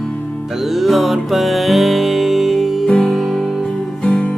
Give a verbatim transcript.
ตลอดไป